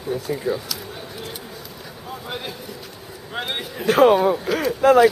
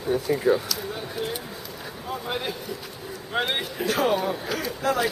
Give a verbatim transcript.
I think go. Ready? Ready? No, not like